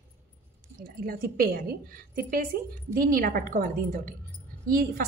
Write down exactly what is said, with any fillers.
ఇలా ఇలా తిప్పేయాలి. తిప్పేసి దీన్ని ఇలా పట్టుకోవాలి. దీంతో ఈ ఫస్ట్